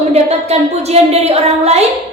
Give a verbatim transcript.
mendapatkan pujian dari orang lain,